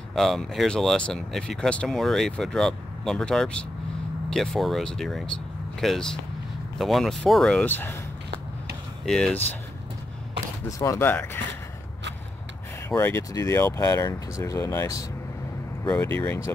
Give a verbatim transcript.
Um, here's a lesson. If you custom order eight foot drop lumber tarps, get four rows of D-rings, because the one with four rows is this one at the back, where I get to do the L pattern, because there's a nice row of D-rings up